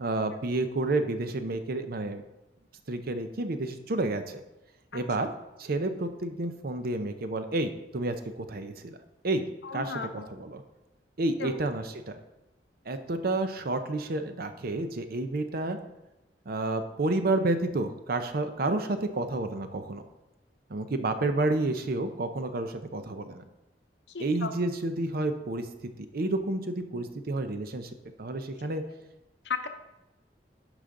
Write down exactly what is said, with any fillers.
আ বিয়ে করে বিদেশে মেয়েকে রে মানে স্ত্রীকে রেখে বিদেশে চলে গেছে। এবার আচ্ছা। ছেলে প্রত্যেকদিন ফোন দিয়ে মেয়েকে বলে, "এই তুমি আজকে কোথায় গেছিলা? এই কার ওমা! সাথে কথা বলো? এই এটা না সেটা।" এতটা শর্ট লিসে রাখে যে এই মেয়েটা আ পরিবার ব্যতীত কার সা কারো সাথে কথা বলে না কখনো। এমনকি বাপের বাড়ি এসেও কখনো কারো সাথে কথা বলে না। কি এই যে সব? যদি হয় পরিস্থিতি, এইরকম যদি পরিস্থিতি হয় রিলেশনশিপ এ তাহলে সেখানে থাকা